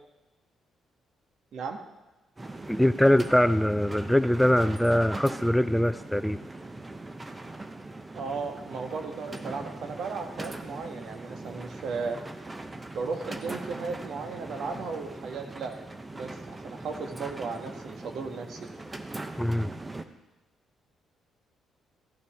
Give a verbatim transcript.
نعم. دي بتاعي بتاع الرجل ده ده خاص بالرجل بس تقريبا. اه ما هو برضه ده مش بلعب، انا بلعب حاجات معينه يعني مثلا مش بروح الجيم في حاجات معينه بلعبها وحاجات لا، بس عشان احافظ برضه على نفسي مش هضر نفسي. امم